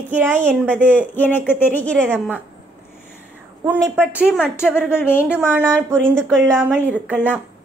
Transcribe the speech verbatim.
இருக்கிறாய் என்பது எனக்கு தெரிகிறதம்மா. உன்னை பற்றி மற்றவர்கள் வேண்டுமானால் புரிந்து கொள்ளாமல் இருக்கலாம்.